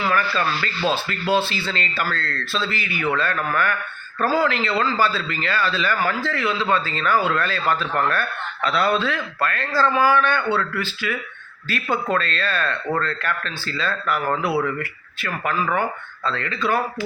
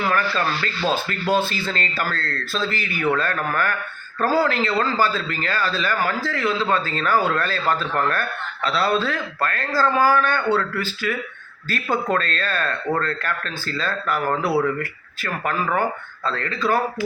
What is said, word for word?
வணக்கம். Big pass big Boss season eight Tamil. So இந்த வீடியோவில் நம்ம ப்ரமோ நீங்கள் ஒன்று பார்த்துருப்பீங்க. அதில் மஞ்சரி வந்து பார்த்தீங்கன்னா ஒரு வேலையை பார்த்துருப்பாங்க. அதாவது பயங்கரமான ஒரு ட்விஸ்ட்டு, தீபக்கோடைய ஒரு கேப்டன்சியில் நாங்கள் வந்து ஒரு விஷயம் பண்ணுறோம், அதை எடுக்கிறோம்.